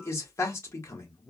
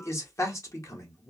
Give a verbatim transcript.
is fast becoming